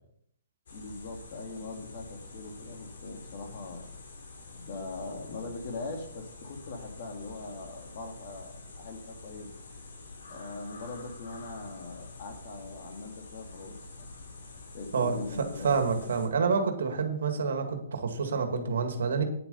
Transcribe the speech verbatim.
بالظبط، اي مواد بتاعت تفكير وكده. بس بصراحه ده ما بذاكرهاش، بس كنت بحبها، اللي هو بعرف احل فيها كويس. آه، مجرد بس ان انا قعدت على على الماده شويه خلاص بقيت اه ف- بعمل. فاهمك فاهمك. انا بقى كنت بحب مثلا، انا كنت تخصصي، انا كنت مهندس مدني.